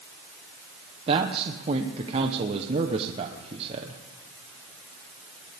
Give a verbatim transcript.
That's the point the Council is nervous about, he said.